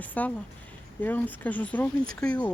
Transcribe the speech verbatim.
Сало, я вам скажу, з Рогинської області.